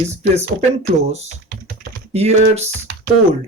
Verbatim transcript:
press open close years old.